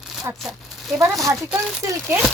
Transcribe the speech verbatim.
আচ্ছা, এবারে ভার্টিক্যাল সিল্কের